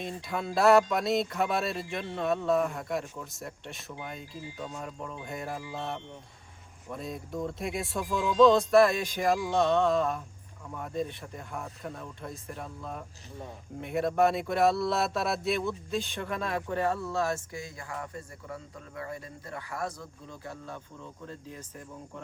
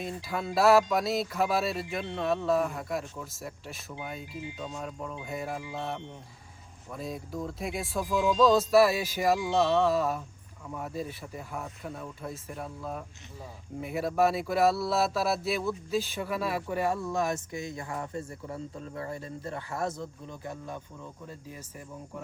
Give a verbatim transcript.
ঠান্ডা পানি খাবারের জন্য আল্লাহ হাকার করছে একটা সময়, কিন্তু আমার বড় ভাইয়ের আল্লাহ অনেক দূর থেকে সফর অবস্থায় এসে আল্লাহ আমাদের সাথে হাতখানা উঠাইছে আল্লাহ। মেহেরবানি করে আল্লাহ তারা যে উদ্দেশ্যখানা করে আল্লাহ আজকে এই হাফেজে কোরআন তলবে ইলমদের হাজত গুলোকে আল্লাহ পুরো করে দিয়েছে এবং